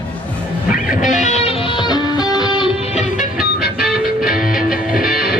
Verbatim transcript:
(no speech)